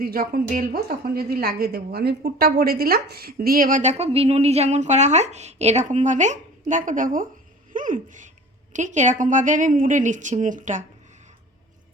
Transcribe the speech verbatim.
যখন বেলবো তখন যদি লাগে দেবো। আমি পুরটা ভরে দিলাম, দিয়ে এবার দেখো বিনুনি যেমন করা হয় এরকমভাবে দেখো দেখো হুম ঠিক এরকমভাবে আমি মুড়ে নিচ্ছি মুখটা।